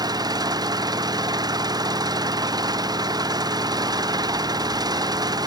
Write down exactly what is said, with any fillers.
(no speech)